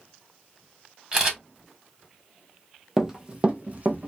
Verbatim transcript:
(no speech)